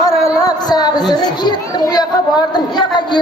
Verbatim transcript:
Aralab sabzini ketdim, u yoqqa bordim, bu yoqqa